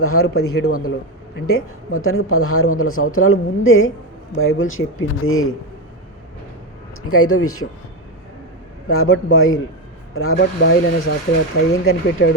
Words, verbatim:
పదహారు పదిహేడు వందలు అంటే మొత్తానికి పదహారు వందల సంవత్సరాల ముందే బైబిల్ చెప్పింది. ఇంకా ఐదో విషయం, రాబర్ట్ బాయిల్ రాబర్ట్ బాయిల్ అనే శాస్త్రవేత్త ఏం కనిపెట్టాడు?